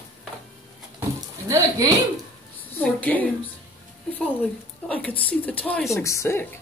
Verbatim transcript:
Another game? More games. If only I could see the title. This looks sick.